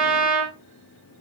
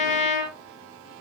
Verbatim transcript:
(no speech)